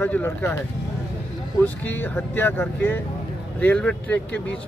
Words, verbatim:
जो लड़का है उसकी हत्या करके रेलवे ट्रैक के बीच